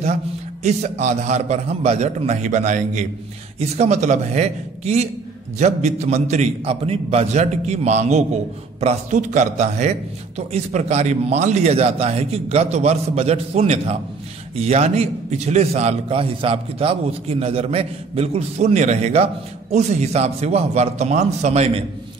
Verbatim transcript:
था, इस आधार पर हम बजट नहीं बनाएंगे। इसका मतलब है कि जब वित्त मंत्री अपनी बजट की मांगों को प्रस्तुत करता है तो इस प्रकार ये मान लिया जाता है कि गत वर्ष बजट शून्य था, यानी पिछले साल का हिसाब किताब उसकी नजर में बिल्कुल शून्य रहेगा। उस हिसाब से वह वर्तमान समय में